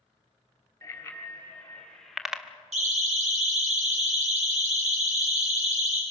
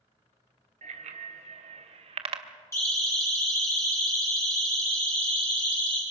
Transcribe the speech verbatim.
(no speech)